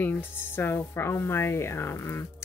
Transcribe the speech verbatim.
So for all my um,